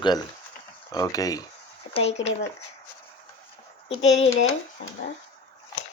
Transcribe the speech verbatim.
गल ओके आता इकडे बघ इथे लिहिले